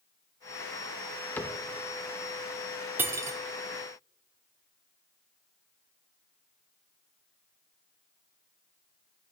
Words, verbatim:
(no speech)